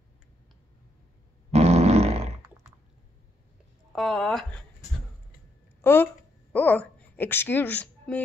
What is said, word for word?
Uh, oh, oh, excuse me.